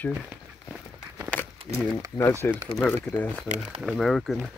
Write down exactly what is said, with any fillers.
In the United States of America, there's an American